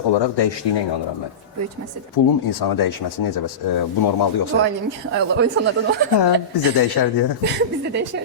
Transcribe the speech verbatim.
olaraq dəyişdiyinə inanıram mən. Böyütməsi. Pulun insanı dəyişməsi necə, bu normaldır yoxsa? O alim, Allah o insanlardan o. Hə, biz də dəyişər deyə. Biz də dəyişər.